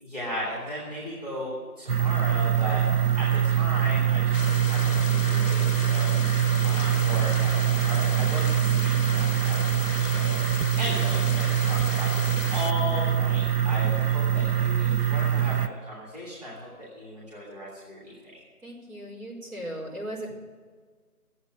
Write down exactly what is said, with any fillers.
Yeah, and then maybe go tomorrow, but at the time, I just didn't have the money to really go, um, or I I wasn't seeing them as much, so anyways, I just talked about this all night. I hope that you it wonderful having a conversation. I hope that you enjoy the rest of your evening. Thank you. You too. It was a